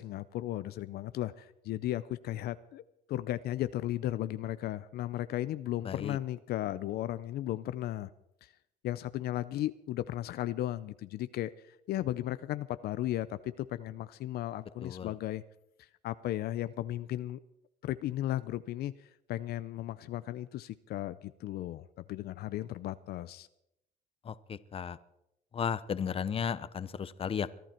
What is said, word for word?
Singapura, wah udah sering banget lah. Jadi aku kayak tour guide-nya aja, tour leader bagi mereka. Nah mereka ini belum pernah Baik. nih Kak, dua orang ini belum pernah. Yang satunya lagi udah pernah sekali doang gitu. Jadi kayak, ya bagi mereka kan tempat baru ya, tapi tuh pengen maksimal. Aku nih Betul. sebagai, apa ya, yang pemimpin trip inilah, grup ini, pengen memaksimalkan itu sih Kak, gitu loh. Tapi dengan hari yang terbatas. Oke, Kak. Wah, kedengarannya akan seru sekali ya.